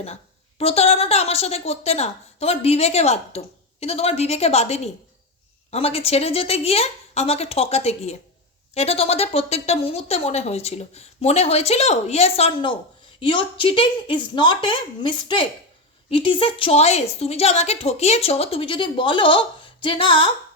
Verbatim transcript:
না, প্রতারণাটা আমার সাথে করতে না তোমার বিবেকে বাধ্য, কিন্তু তোমার বিবেকে বাঁধেনি আমাকে ছেড়ে যেতে গিয়ে, আমাকে ঠকাতে গিয়ে। এটা তোমাদের প্রত্যেকটা মুহূর্তে মনে হয়েছিল, মনে হয়েছিল yes or no, your cheating is not a mistake, it is a choice. তুমি যে আমাকে ঠকিয়েছো, তুমি যদি বলো যে না